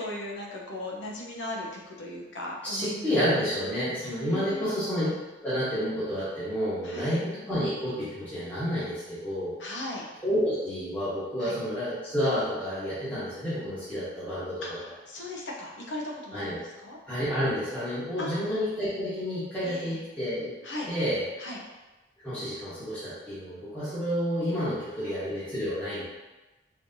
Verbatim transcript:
そういうなんかこう、馴染みのある曲というか。しっくりあるんでしょうね。その、今でこそ、その、だなって思うことはあっても、ライブとかに行こうっていう気持ちにはなんないんですけど、はい。当時は僕ははい。その、ラツアーとかやってたんですよね、僕の好きだったバンドとかあ、が。そうでしたか。行かれたこともあるんではい。すか？あれ、あるんです。あの、お地あ。元にいっかい行った時にいっかいだけ行っええええ。て、はい。で、はい。楽しい時間を過ごしたっていうのを、僕はそれを今の曲でやる熱量はない